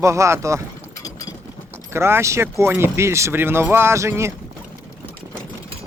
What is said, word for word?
Багато краще, коні більш врівноважені.